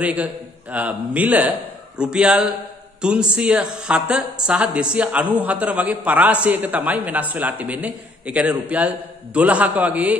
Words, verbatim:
ඒක මිල රුපියල් තුන්සිය හත සහ දෙසිය අනූ හතර වගේ පරාසයක තමයි වෙනස් වෙලා තිබෙන්නේ. ඒ කියන්නේ රුපියල් දොළහක වගේ